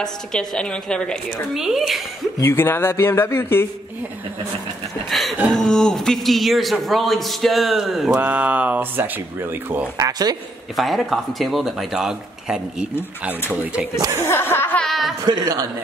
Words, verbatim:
Best gift anyone could ever get you. For me? You can have that B M W key. Yeah. Ooh, fifty years of Rolling Stone. Wow. This is actually really cool. Actually? If I had a coffee table that my dog hadn't eaten, I would totally take this and put it on there.